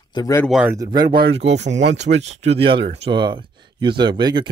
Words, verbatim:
the red wire. The red wires go from one switch to the other. So uh, use a Vega